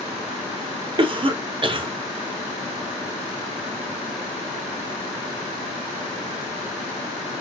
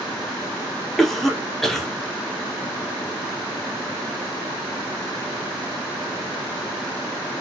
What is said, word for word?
(no speech)